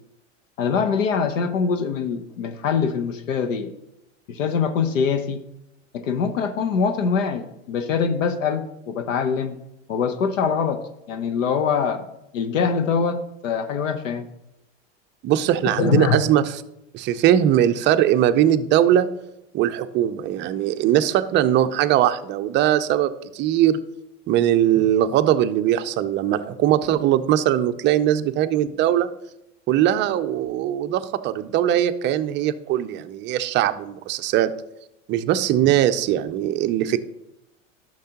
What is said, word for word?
أنا باعمل إيه علشان أكون جزء من من الحل في المشكلة ديّة؟ مش لازم أكون سياسي، لكن ممكن أكون مواطن واعي، باشارك، باسأل وباتعلم وما باسكتش على الغلط، يعني اللي هو الجهل دوّة حاجة وحشة يعني. بُص، إحنا عندنا أزمة ف في فهم الفرق ما بين الدولة والحكومة، يعني الناس فاكرة إنهم حاجة واحدة، وده سبب كتير من الغضب اللي بيحصل لمّا الحكومة تغلط مثلًا وتلاقي الناس بتهاجم الدولة كلها، و- وده خطر. الدولة هي الكيان، هي الكل، يعني هي الشعب والمؤسسات، مش بس الناس يعني اللي في